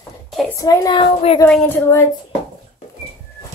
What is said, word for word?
Okay, so right now we're going into the woods.